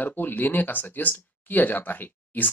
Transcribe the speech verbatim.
को लेने का सजेस्ट किया जाता है। इस